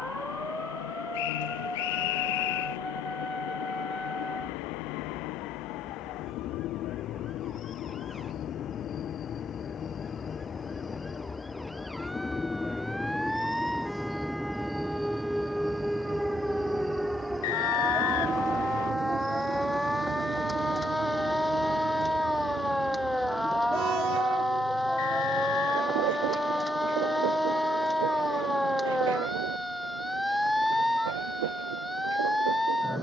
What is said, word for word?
(no speech)